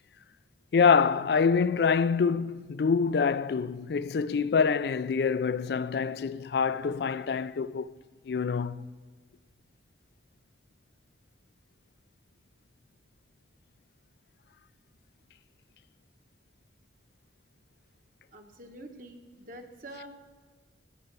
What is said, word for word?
Yeah, I've been trying to do that too. It's a cheaper and healthier, but sometimes it's hard to find time to cook, you know. Absolutely. That's a